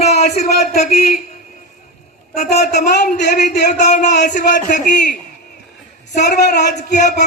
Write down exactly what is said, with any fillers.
આશીર્વાદ થકી તથા તમામ દેવી દેવતાઓના આશીર્વાદ થકી સર્વ રાજકીય